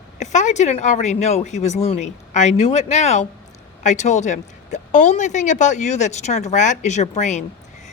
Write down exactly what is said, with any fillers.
If I didn't already know he was loony, I knew it now. I told him, the only thing about you that's turned rat is your brain.